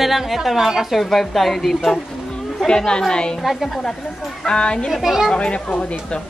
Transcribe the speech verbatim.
lang, eto makaka-survive tayo dito. Kaya nanay. Ah, hindi na po. Okay na po ako dito.